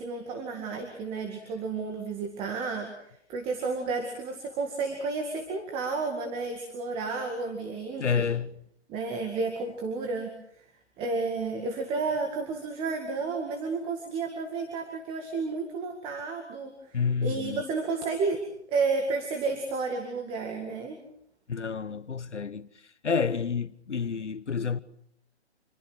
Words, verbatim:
não estão na hype, né, de todo mundo visitar, porque são lugares que você consegue conhecer com calma, né, explorar o ambiente, É, né, ver a cultura. É, eu fui para Campos do Jordão, mas eu não consegui aproveitar porque eu achei muito lotado e hum, você não consegue é, perceber a história do lugar, né? não, não consegue. É, e, e, por exemplo,